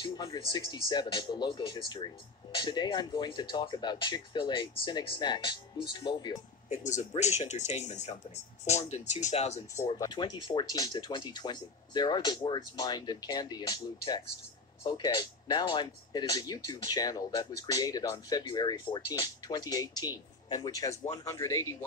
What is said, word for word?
two hundred sixty-seven of the logo history. Today I'm going to talk about Chick-fil-A Cynic Snacks Boost Mobile. It was a British entertainment company, formed in two thousand four by twenty fourteen to twenty twenty. There are the words mind and candy in blue text. Okay, now I'm... It is a YouTube channel that was created on February fourteenth, twenty eighteen, and which has one hundred eighty-one